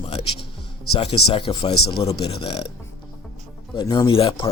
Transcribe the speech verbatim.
much. So I could sacrifice a little bit of that. But normally that part